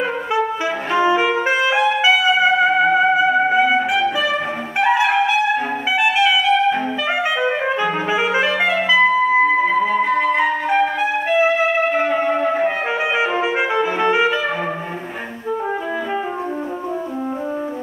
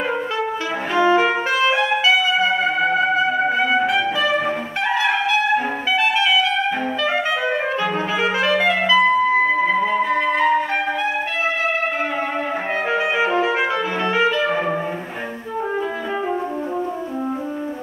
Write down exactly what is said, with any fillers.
(no speech)